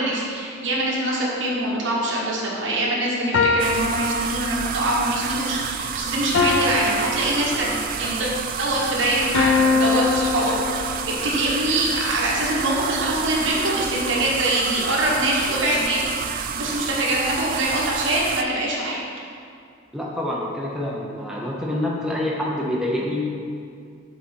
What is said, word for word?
ياما لازم نثق فيهم وما بيطلعوا بشهاده ثقه، ياما لازم نفتكر ان هم يستاهلوا ان هم يقعوا وما يستاهلوش، بس دي مش حاجه يعني. هتلاقي ناس يعني دوت في دايره دوت صحابه ابتدي ابني على اساس ان هو تخلص من بيته استنتاجات زي دي، قرب ناس وابعد ناس، بس مش تتجنبهم زي ما قلنا عشان ما تبقاش واحد. لا طبعا كده كده لو تجنبت اي حد بيضايقني